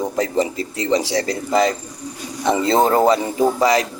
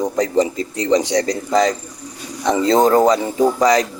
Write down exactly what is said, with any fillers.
two five, one fifty, one seventy-five. Ang Euro one twenty-five,